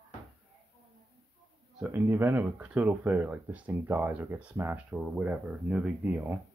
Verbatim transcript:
So in the event of a total failure, like this thing dies or gets smashed or whatever, no big deal.